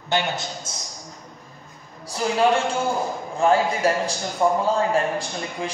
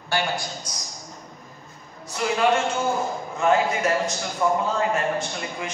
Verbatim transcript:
dimensions. So in order to write the dimensional formula and dimensional equation,